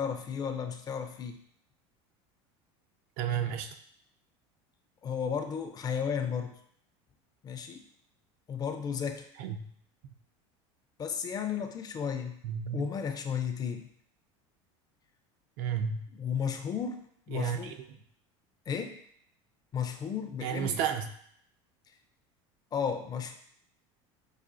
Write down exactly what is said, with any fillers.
هتعرف فيه ولا مش هتعرف فيه؟ تمام قشطة. هو برضو حيوان برضو. ماشي. وبرضو ذكي. حلو. بس يعني لطيف شوية. ومرح شويتين. امم ومشهور. مشهور. يعني ايه؟ مشهور يعني بإيه؟ مستأنس. اه مشهور.